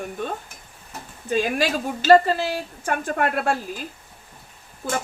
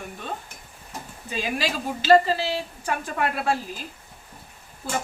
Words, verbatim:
ಒಂದು ಎಣ್ಣೆಗೆ ಬುಡ್ಲಕ್ಕನೆ ಚಮಚ ಪಾಡ್ರ ಬಲ್ಲಿ